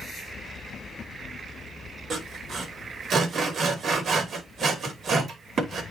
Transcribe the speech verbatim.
(no speech)